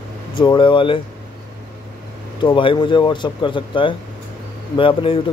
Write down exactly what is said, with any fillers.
जोड़े वाले, तो भाई मुझे व्हाट्सअप कर सकता है। मैं अपने यूट्यूब